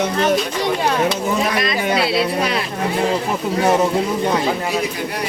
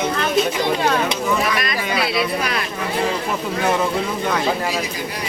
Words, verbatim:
কত নেওয়া গেল যায়